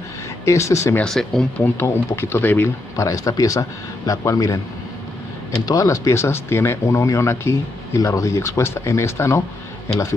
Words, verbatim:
Ese se me hace un punto un poquito débil para esta pieza, la cual miren, en todas las piezas tiene una unión aquí y la rodilla expuesta. En esta no, en las